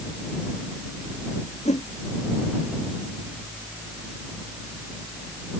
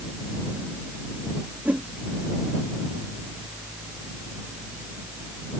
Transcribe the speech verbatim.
(no speech)